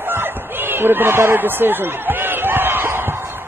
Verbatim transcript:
Would have been a better decision.